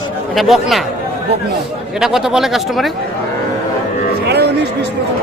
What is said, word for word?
এটা বকনা বকনা এটা কত বলে কাস্টমারে? সাড়ে উনিশ বিশ